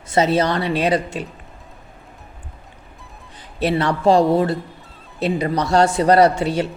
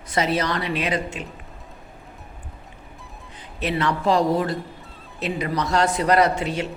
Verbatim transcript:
சரியான நேரத்தில் என் அப்பாவோடு இன்று மகா சிவராத்திரியில்